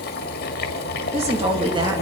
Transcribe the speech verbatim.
Isn't totally bad.